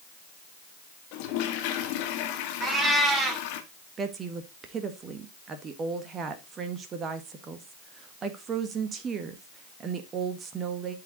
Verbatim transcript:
Betsy looked pitifully at the old hat fringed with icicles, like frozen tears, and the old snow lake